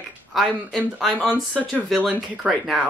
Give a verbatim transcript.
I'm I'm on such a villain kick right now.